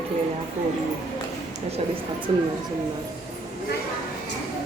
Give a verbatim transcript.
केल्या पोळी अशा दिसतात सुंदर सुंदर.